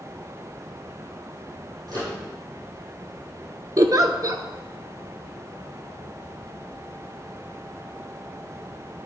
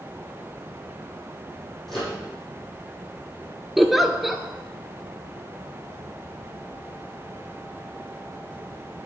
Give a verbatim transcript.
(no speech)